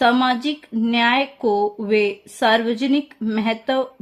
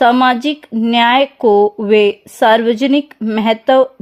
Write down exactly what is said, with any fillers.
सामाजिक न्याय को वे सार्वजनिक महत्व